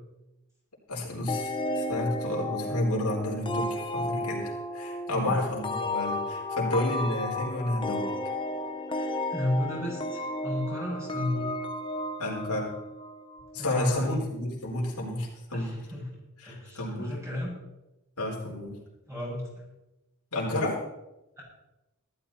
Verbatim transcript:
أصل بُص، أصل أنا كنت ب باتفرّج برضه على الدوري التركي في فترة كده أو بعرف أخبارهم بقى، فأنت قُل لي الأسامي وأنا هادوّر لك. آآ بودابست، أنقرة، إسطنبول. أنقرة. اسطن آه. اسطنبول، اسطنبول، اسطنبول، اسطنبول، اسطنبول، آخر اسطنبول. كلام؟ آه اسطنبول. غلط. أنقرة؟